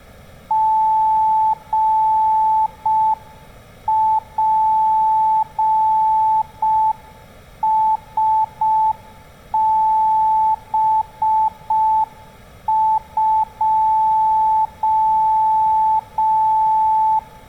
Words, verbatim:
(no speech)